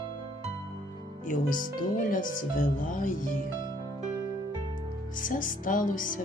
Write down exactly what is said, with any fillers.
І ось доля звела їх. Все сталося